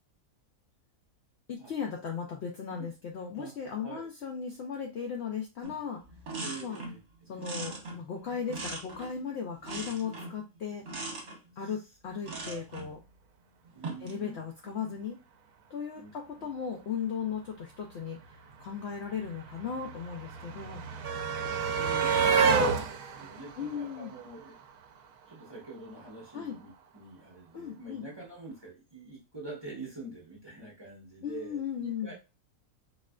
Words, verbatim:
一軒家だったらまた別なんですけど、もしあのマンはい。ションに住まれているのでしたら、まあ、ええ。その、ま、ごかいでしたらごかいまでは階段を使って歩歩いてこうエレベーターを使わずにというん。ったことも運動のちょっと一つに考えられるのかなと思うんですけど。そうですね。うー逆にあん。の、ちょっと先ほどの話はい。ににあれで、ま、うんうん。田舎なもんですから、い一戸建てに住んでるみたいな感じうんうで、んうん。にかい